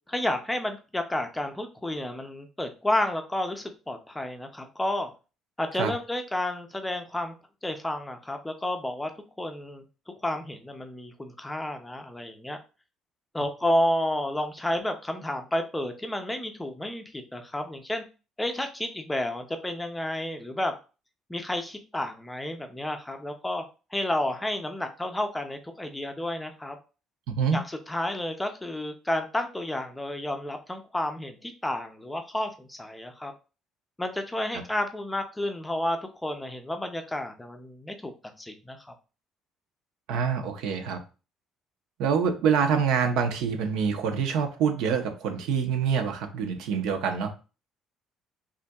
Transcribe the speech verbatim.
ถ้าอยากให้บรรยากาศการพูดคุยเนี่ยมันเปิดกว้างแล้วก็รู้สึกปลอดภัยนะครับก็อาจจะเริ่มครับด้วยการแสดงความตั้งใจฟังอะครับแล้วก็บอกว่าทุกคนทุกความเห็นน่ะมันมีคุณค่านะอะไรอย่างเงี้ยแล้วก็ลองใช้แบบคำถามปลายเปิดที่มันไม่มีถูกไม่มีผิดอะครับอย่างเช่นเอ๊ะถ้าคิดอีกแบบอะจะเป็นยังไงหรือแบบมีใครคิดต่างไหมแบบเนี้ยอะครับแล้วก็ให้เราอะให้น้ำหนักเท่าๆกันในทุกไอเดียด้วยนะครับ อือฮึอย่างสุดท้ายเลยก็คือการตั้งตัวอย่างโดยยอมรับทั้งความเห็นที่ต่างหรือว่าข้อสงสัยอะครับมันจะช่วยให้กล้าครับพูดมากขึ้นเพราะว่าทุกคนน่ะเห็นว่าบรรยากาศอะมันไม่ถูกตัดสินนะครับ อาโอเคครับแล้ววเวลาทำงานบางทีมันมีคนที่ชอบพูดเยอะกับคนที่เงียบๆอะครับอยู่ในทีมเดียวกันเนาะ